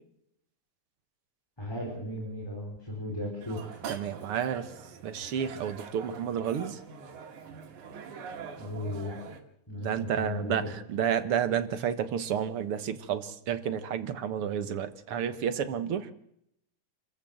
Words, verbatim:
عارف أمير منير، اه بشوف فيديوهات كتير. تمام، عارف الشيخ او الدكتور محمد الغليظ؟ أمير لا، ده ما انت ده سمعتوش. ده ده ده انت فايتك نص عمرك، ده سيب خالص، اركن الحاج محمد الغليظ دلوقتي. عارف ياسر ممدوح؟